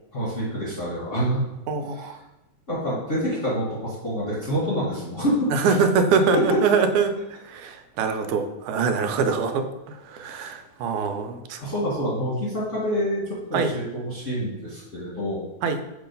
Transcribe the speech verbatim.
マウスピックでした、あれは。おなんか出てきたノートパソコンが別の音なんですもん。なるほど。あなるほど。ああ、そうだそうだ、乃木坂でちょっと教えてほしいんですけれど、はい。